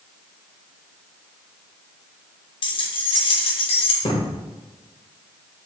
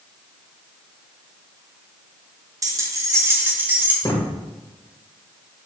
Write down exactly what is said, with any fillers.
(no speech)